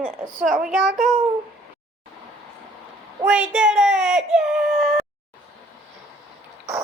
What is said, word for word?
So y'all go. We did it! Yeah!